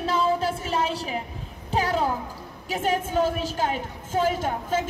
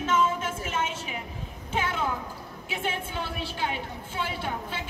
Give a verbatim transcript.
Genau das Gleiche. Terror, Gesetzlosigkeit, Folter, Vergewaltigung.